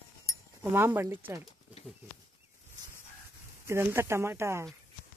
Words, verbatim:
మా మామ పండించాడు. ఇదంతా టమాటా